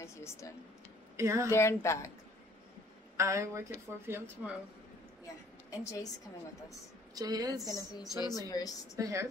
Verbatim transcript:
Houston. Yeah. There and back. I work at four p m tomorrow. Yeah. And Jay's coming with us. Jay is. It's gonna be Jay's first. The hair